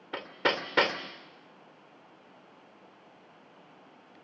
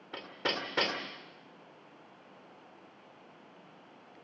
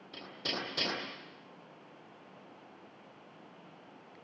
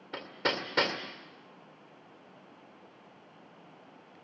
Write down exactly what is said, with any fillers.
(no speech)